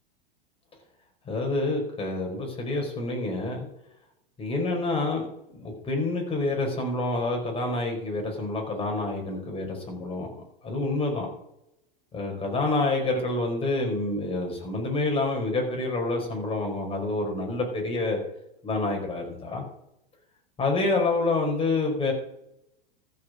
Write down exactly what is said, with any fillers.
அதாவது க ரொம்ப சரியா சொன்னீங்க. என்னன்னா, பெண்ணுக்கு வேற சம்பளம், அதாவது கதாநாயகிக்கு வேற சம்பளம், கதாநாயகனுக்கு வேற சம்பளம். அது உண்மதான். அ கதாநாயகர்கள் வந்து ம் அ சம்மந்தமே இல்லாம மிகப்பெரிய அளவுல சம்பளம் வாங்குவாங்க. அது ஒரு நல்ல பெரிய கதாநாயகரா இருந்தா. அதே அளவுல வந்து பெ